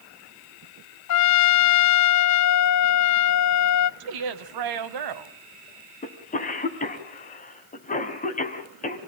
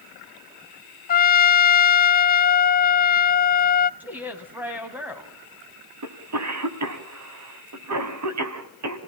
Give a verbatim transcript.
She is a frail girl.